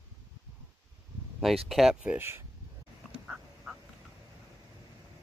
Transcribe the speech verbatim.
Nice catfish.